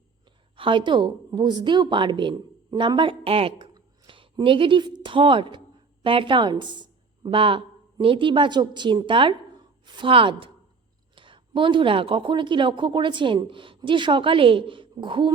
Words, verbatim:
হয়তো বুঝতেও পারবেন। নাম্বার এক, নেগেটিভ থট প্যাটার্নস বা নেতিবাচক চিন্তার ফাঁদ। বন্ধুরা, কখনো কি লক্ষ্য করেছেন যে সকালে ঘুম